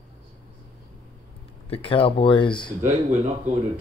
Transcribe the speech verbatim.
The Cowboys. Today we're not going to